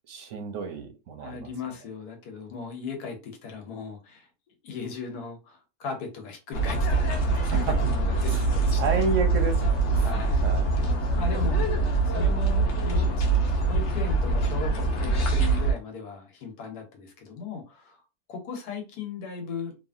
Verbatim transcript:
しんどいものありありますか？ますよ。だけど、もう家帰ってきたらもう、い家中のカーペットがひっくり返ってたりとか、洗濯物が全部落ちて最悪ですね。はい。はま、でも、それも、ゆ保育園とか小学校低学年ぐらいまでは頻繁だったですけども、ここ最近だいぶ